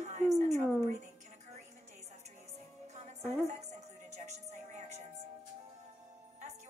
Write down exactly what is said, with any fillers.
Hives and trouble breathing can occur even days after using. Common side effects include injection site reactions. Ask your